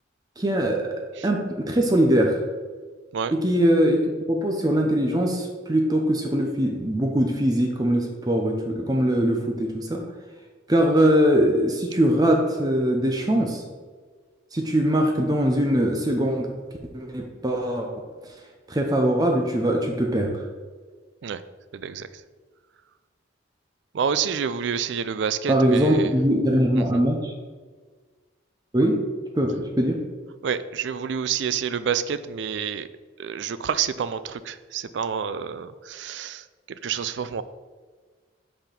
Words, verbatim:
qui est un- très solidaire Ouais. et qui, euh, qui propose sur l'intelligence plutôt que sur le phy- beaucoup de physique comme le sport, et tout- comme le, le foot et tout ça. Car euh, si tu rates euh, des chances, si tu marques dans une seconde qui n'est pas très favorable, tu vas, tu peux perdre. Ouais, c'est exact. Moi aussi, j'ai voulu essayer le basket, Par exemple, mais dernièrement un Mhm. match. Oui, tu peux, tu peux dire? Ouais, j'ai voulu aussi essayer le basket, mais euh, je crois que c'est pas mon truc. C'est pas euh, quelque chose pour moi.